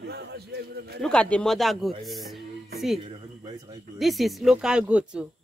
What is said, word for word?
Look at the mother goats. See, this is local goat too.